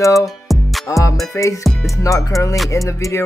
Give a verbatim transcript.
So, uh, my face is not currently in the video